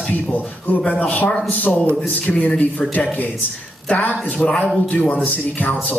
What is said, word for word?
people who have been the heart and soul of this community for decades. That is what I will do on the City Council.